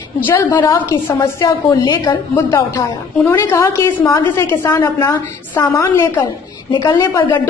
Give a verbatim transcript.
जल भराव की समस्या को लेकर मुद्दा उठाया। उन्होंने कहा कि इस मार्ग से किसान अपना सामान लेकर निकलने पर गड्ढों